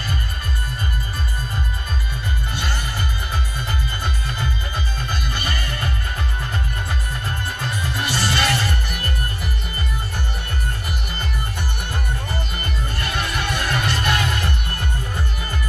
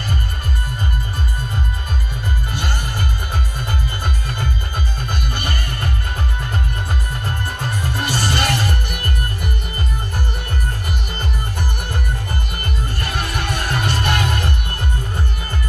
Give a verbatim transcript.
(no speech)